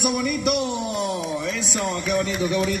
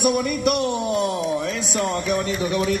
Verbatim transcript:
Eso bonito, eso, qué bonito, qué bonito.